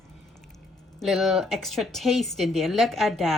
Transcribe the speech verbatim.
Little extra taste in there. Look at that.